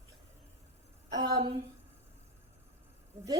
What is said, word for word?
Um, this